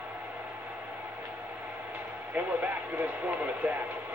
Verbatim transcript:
And we're back to this form of attack.